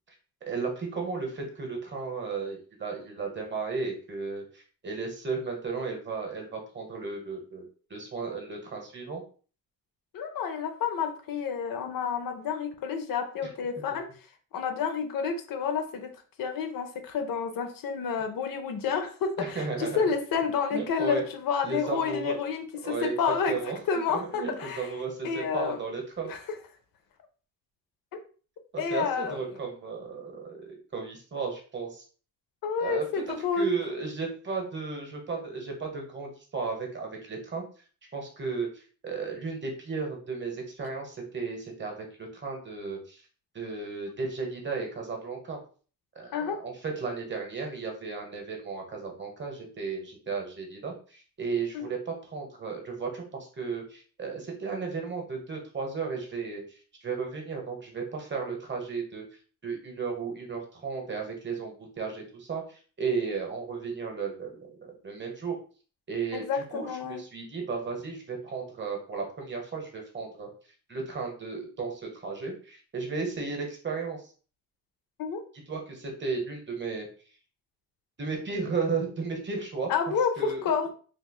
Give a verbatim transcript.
Elle a pris comment le fait que le train euh, il a, il a démarré et que elle est seule maintenant, elle va, elle va prendre le, le, le, le soin, le train suivant? Non, elle a pas mal pris. Euh, on a, on a bien rigolé. Je l'ai appelé au téléphone. On a bien rigolé parce que voilà, c'est des trucs qui arrivent. On s'est cru dans un film euh, bollywoodien. Tu sais, les scènes dans lesquelles Ouais, tu vois les l'héros et amoureux. l'héroïne qui se Ouais, séparent exactement. exactement. Les amoureux se Et, séparent euh, dans le train. Ah, c'est et assez drôle euh, comme, euh, comme histoire, je pense. ouais, Euh, c'est peut-être drôle. que j'ai pas de, je veux pas de- j'ai pas de grande histoire avec, avec les trains. Je pense que euh, l'une des pires de mes expériences, c'était, c'était avec le train de, de, d'El Jadida et Casablanca. Euh, Mhm, En fait, l'année dernière, il y avait un événement à Casablanca. J'étais, j'étais à Jadida et je voulais pas prendre de voiture parce que euh, c'était un événement de deux trois heures et je vais, je vais revenir. Donc, je vais pas faire le trajet de, de une heure ou une heure trente et avec les embouteillages et tout ça et euh, en revenir le, le, le- le même jour. Et du coup, je exactement, me ouais. suis dit, bah vas-y, je vais prendre, euh, pour la première fois, je vais prendre le train de, dans ce trajet et je vais essayer l'expérience. Mhm. Dis-toi que c'était l'une de mes, de mes pires, euh, de mes pires choix Ah bon, parce que pourquoi?